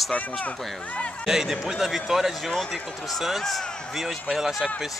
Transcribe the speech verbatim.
estar com os companheiros, né? E aí, depois da vitória de ontem contra o Santos, vim hoje para relaxar com o pessoal.